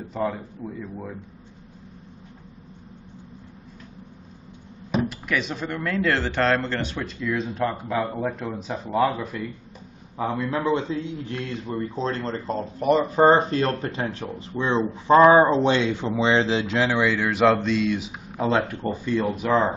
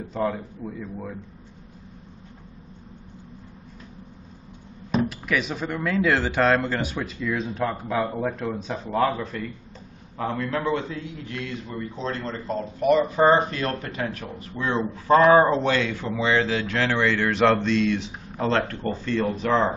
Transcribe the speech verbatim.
thought it, it would. Okay, so for the remainder of the time, we're going to switch gears and talk about electroencephalography. Um, remember with the E E Gs, we're recording what are called far, far field potentials. We're far away from where the generators of these electrical fields are.